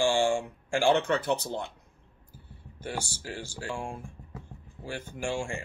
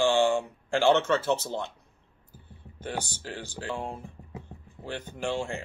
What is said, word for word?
Um, and autocorrect helps a lot. This is a phone with no hand.